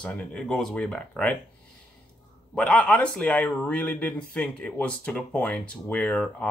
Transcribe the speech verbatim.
and it, it goes way back, right? But I, honestly, I really didn't think it was to the point where